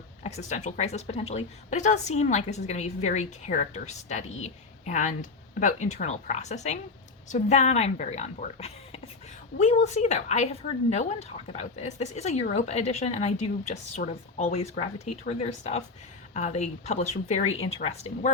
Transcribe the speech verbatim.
existential crisis potentially, but it does seem like this is going to be very character study and about internal processing. So that I'm very on board with. We will see though. I have heard no one talk about this. This is a Europa edition, and I do just sort of always gravitate toward their stuff. Uh, they publish very interesting work.